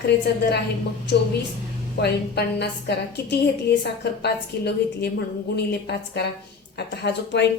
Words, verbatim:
साखरेचा दर आहे मग चोवीस पॉईंट पन्नास करा. किती घेतली साखर? पाच किलो घेतली म्हणून गुणिले पाच करा. आता हा जो पॉईंट